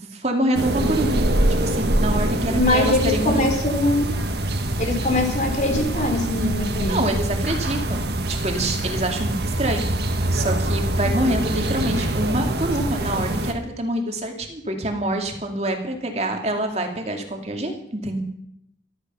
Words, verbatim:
foi morrendo uma por uma, tipo assim, na ordem que era pra elas terem morrido. Eles começam a acreditar nesse número. Não, eles acreditam. Tipo, eles, eles acham muito estranho. Só que vai morrendo literalmente uma por uma, na ordem que era pra ter morrido certinho. Porque a morte, quando é pra pegar, ela vai pegar de qualquer jeito, entendeu?